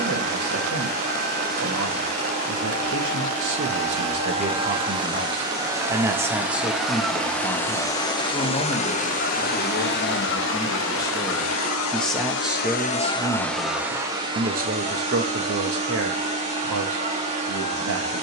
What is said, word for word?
And that sounds so painful and complex. For a moment or two, as the old man had ended his story, he sat staring silently at her, and as though to stroke the girl's hair was with that